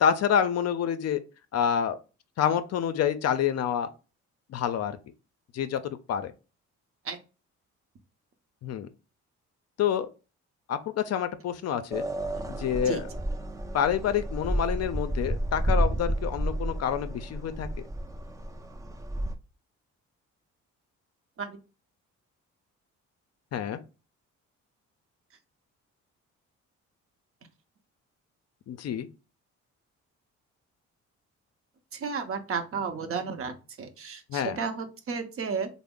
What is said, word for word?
তাছাড়া আমি মনে করি যে আ সামর্থ্য অনুযায়ী চালিয়ে নেওয়া ভালো আরকি। যে যতটুক পারে। এক হুম। তো আপুর কাছে আমার একটা প্রশ্ন আছে যে, জি, জি। পারিবারিক মনোমালিন্যের মধ্যে টাকার অবদান কি অন্য কোনো কারণে বেশি হয়ে থাকে? মানে হ্যাঁ, জি, হচ্ছে আবার টাকা অবদানও রাখছে। হ্যাঁ, সেটা হচ্ছে যে